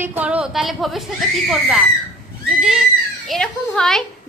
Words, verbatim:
করো তাহলে ভবিষ্যতে কি করবা? যদি এরকম হয়